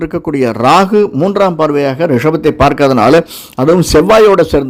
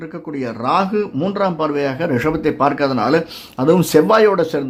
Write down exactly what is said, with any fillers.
இருக்கக்கூடிய ராகு மூன்றாம் பார்வையாக ரிஷபத்தை பார்க்காதனால, அதுவும் செவ்வாயோட சேர்ந்த